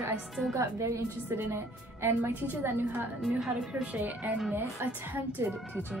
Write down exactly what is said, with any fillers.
I still got very interested in it, and my teacher that knew how, knew how to crochet and knit attempted teaching